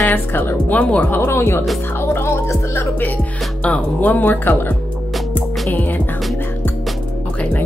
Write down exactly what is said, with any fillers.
Last color, one more. Hold on, y'all. Just hold on just a little bit. Um, one more color, and I'll be back. Okay, now